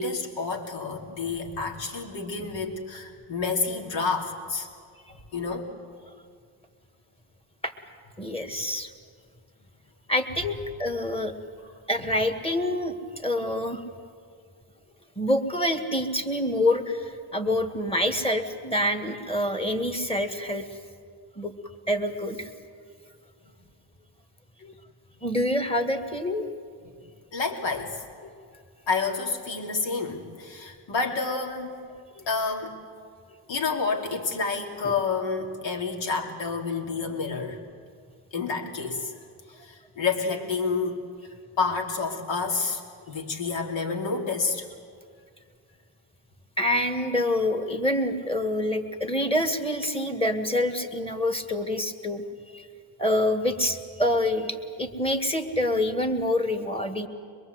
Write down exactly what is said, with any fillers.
latest author, they actually begin with messy drafts, you know? Yes. I think uh, writing uh, book will teach me more about myself than uh, any self-help book ever could. Do you have that feeling? Likewise, I also feel the same. But, um, um, you know what? It's like um, every chapter will be a mirror in that case, reflecting parts of us which we have never noticed. And uh, even uh, like readers will see themselves in our stories too, uh, which uh, it, it makes it uh, even more rewarding.